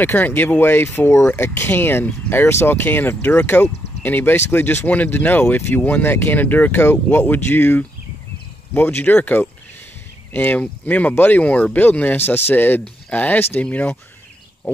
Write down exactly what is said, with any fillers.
A current giveaway for a can, aerosol can of Duracoat, and he basically just wanted to know if you won that can of Duracoat, what would you, what would you Duracoat? And me and my buddy, when we were building this, I said, I asked him, you know,